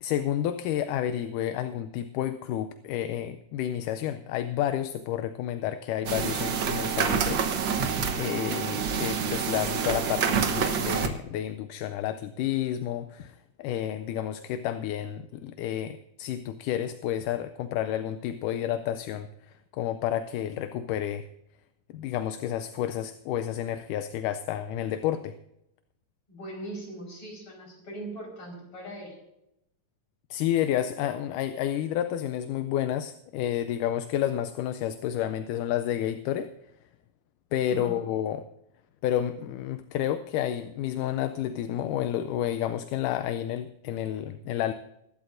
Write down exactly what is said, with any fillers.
Segundo, que averigüe algún tipo de club eh, de iniciación. Hay varios, te puedo recomendar que hay varios en, en San Andrés eh, que pues, le dan toda la parte de, de inducción al atletismo. Eh, digamos que también, eh, si tú quieres, puedes ar- comprarle algún tipo de hidratación como para que él recupere, digamos que esas fuerzas o esas energías que gasta en el deporte. Buenísimo, sí, suena súper importante para él. Sí, deberías, ah, un- hay, hay hidrataciones muy buenas, eh, digamos que las más conocidas pues obviamente son las de Gatorade, Ujú. pero, pero mm, creo que ahí mismo en atletismo o, en lo- o digamos que en la, ahí en el, en el, en la